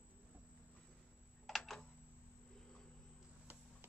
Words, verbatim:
(no speech)